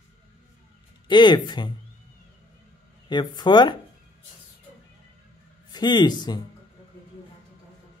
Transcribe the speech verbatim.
F. F for fish.